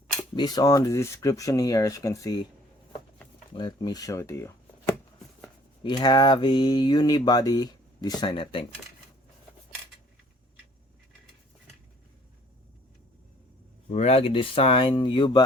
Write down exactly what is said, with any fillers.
based on the description here, as you can see, let me show it to you. We have a unibody design, I think. Rugged design,